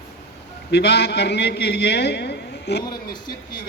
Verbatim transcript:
विवाह करने के लिए उम्र निश्चित की